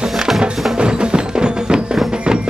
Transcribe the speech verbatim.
(no speech)